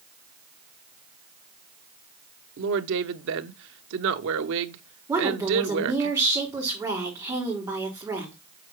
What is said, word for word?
Lord David, then, did not wear a wig, One and of them did was a wear mere shapeless rag hanging by a thread.